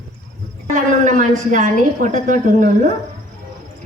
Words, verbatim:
ఉన్న మనిషి కానీ పొట్టతోటి ఉన్నోళ్ళు